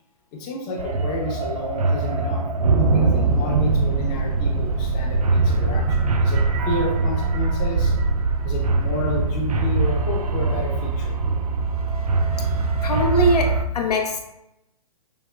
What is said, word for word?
It seems like awareness alone isn't enough. What do you think motivates ordinary people to stand against corruption? Is it fear of consequences? Is it moral duty or hope for a better future? Probably a mix